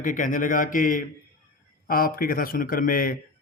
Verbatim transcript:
के कहने लगा कि आपकी कथा सुनकर मैं